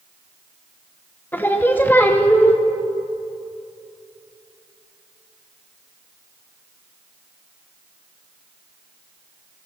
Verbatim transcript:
(no speech)